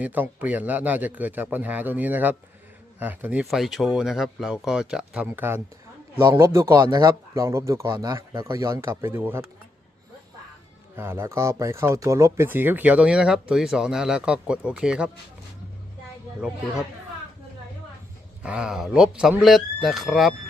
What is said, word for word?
นี่ต้องเปลี่ยนและน่าจะเกิดจากปัญหาตรงนี้นะครับอ่ะตอนนี้ไฟโชว์นะครับเราก็จะทำการลองลบดูก่อนนะครับลองลบดูก่อนนะแล้วก็ย้อนกลับไปดูครับอ่าแล้วก็ไปเข้าตัวลบเป็นสีเขียวๆตรงนี้นะครับตัวที่สองนะแล้วก็กดโอเคครับลบดูครับอ่าลบสำเร็จนะครับ